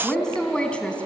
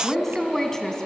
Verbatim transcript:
Winsome waitress